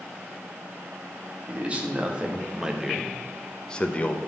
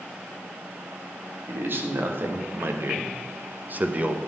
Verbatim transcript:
"It is nothing, my dear," said the old